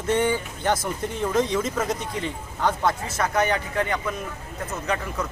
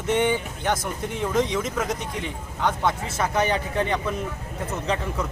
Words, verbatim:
ह्या संस्थेने एवढं एवढी प्रगती केली. आज पाचवी शाखा या ठिकाणी आपण त्याचं उद्घाटन करतो.